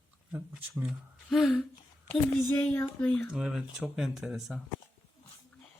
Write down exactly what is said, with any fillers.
Uçmuyor. Hiçbir şey yapmıyor. Evet, çok enteresan.